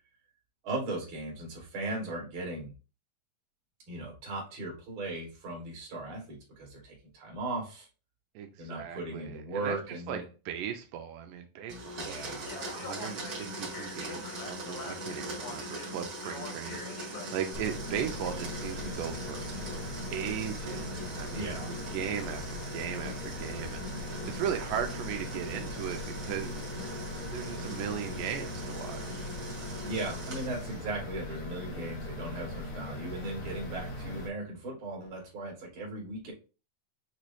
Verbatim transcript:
of those games, and so fans aren't getting, you know, top tier play from these star athletes because they're taking time off, they're not putting in the Exactly, and that's work, just and like baseball. I mean, baseball has like one hundred sixty-two games after I forget exactly plus spring training. Like it baseball just seems to go for ages. I mean, yeah. just game after game after game, and it's really hard for me to get into it because there's just a million games to watch. Yeah, I mean, that's exactly it. There's a million games, they don't have as much value, and then getting back to American football, that's why it's like every week